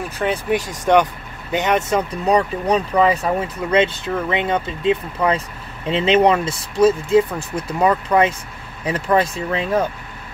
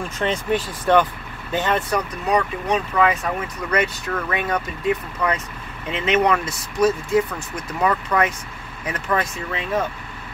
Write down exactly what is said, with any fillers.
The transmission stuff, they had something marked at one price. I went to the register, it rang up at a different price, and then they wanted to split the difference with the marked price and the price they rang up.